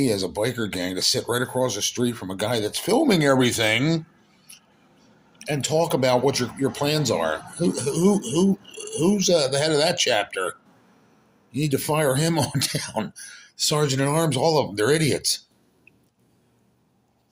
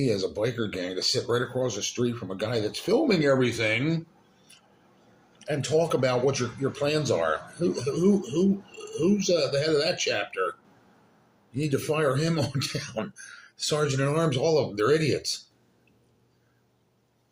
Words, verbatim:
as a biker gang to sit right across the street from a guy that's filming everything and talk about what your your plans are. Who who who who's uh, the head of that chapter? You need to fire him on down. Sergeant at Arms, all of them, they're idiots.